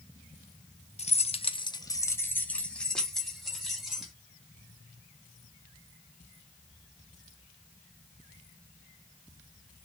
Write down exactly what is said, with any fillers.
(no speech)